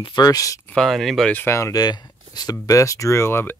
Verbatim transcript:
First find anybody's found today. It's the best drill I've